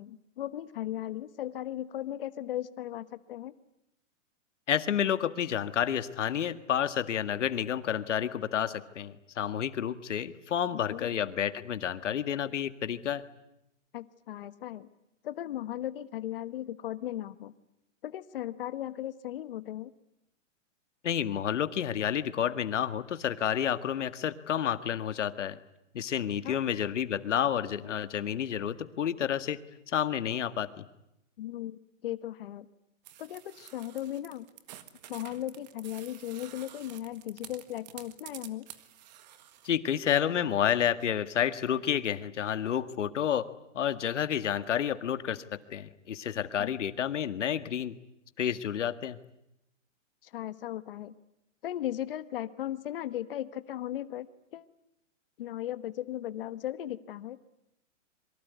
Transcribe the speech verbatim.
वो अपनी हरियाली सरकारी रिकॉर्ड में कैसे दर्ज करवा सकते हैं? ऐसे में लोग अपनी जानकारी स्थानीय पार्षद या नगर निगम कर्मचारी को बता सकते हैं। सामूहिक रूप से फॉर्म जी। भरकर या बैठक में जानकारी देना भी एक तरीका है। अच्छा, ऐसा है। तो अगर मोहल्लों की हरियाली रिकॉर्ड में ना हो, तो क्या सरकारी आंकड़े सही होते हैं? नहीं, मोहल्लों की हरियाली रिकॉर्ड में ना हो तो सरकारी आंकड़ों में अक्सर कम आकलन हो जाता है। इससे अच्छा। नीतियों में जरूरी बदलाव और ज, अ, जमीनी जरूरत पूरी तरह से सामने नहीं आ पाती। हम्म, ये तो है। तो क्या कुछ शहरों में ना मोहल्लों की हरियाली जोड़ने के लिए कोई नया डिजिटल प्लेटफॉर्म अपनाया है? जी, कई शहरों में मोबाइल ऐप या वेबसाइट शुरू किए गए हैं जहां लोग फोटो और जगह की जानकारी अपलोड कर सकते हैं। इससे सरकारी डेटा में नए ग्रीन स्पेस जुड़ जाते हैं। अच्छा, ऐसा होता है। तो इन डिजिटल प्लेटफॉर्म से ना डेटा इकट्ठा होने पर क्या चुनाव या बजट में बदलाव जल्दी दिखता है?